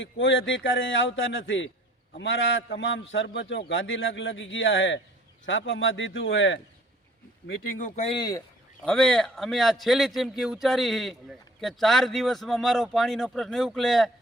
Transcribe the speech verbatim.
કોઈ અધિકારી આવતા નથી. અમારા તમામ સરપંચો ગાંધીનગર લગી ગયા છે, છાપામાં દીધું છે, મીટિંગો કરી. હવે અમે આ છેલ્લી ચીમકી ઉચ્ચારી કે ચાર દિવસમાં મારો પાણીનો પ્રશ્ન ઉકેલે